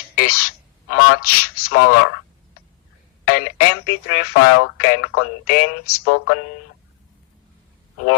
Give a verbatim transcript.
is much smaller. An M P three file can contain spoken